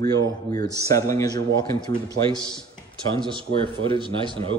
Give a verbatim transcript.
Real weird settling as you're walking through the place. Tons of square footage, nice and open.